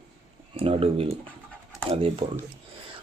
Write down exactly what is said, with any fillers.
நடுவில் அதே பொருள்.